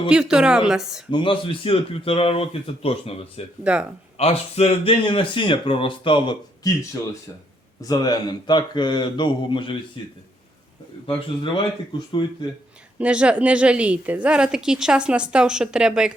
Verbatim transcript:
Півтора в нас. Ну в нас висіли півтора роки, це точно висить. Да. Аж всередині насіння проростало, кільчилося зеленим. Так довго може висіти. Так що зривайте, куштуйте. Не, жа... не жалійте. Зараз такий час настав, що треба як